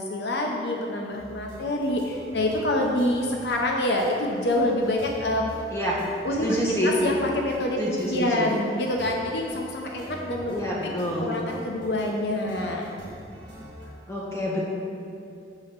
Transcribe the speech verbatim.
lagi, penambahan materi. Nah itu kalau di sekarang ya itu jauh lebih banyak uh, ya, universitas yang pakai metode demikian, gitu kan. Jadi sama-sama enak dan lebih ya, baik menggunakan keduanya. Oke, betul.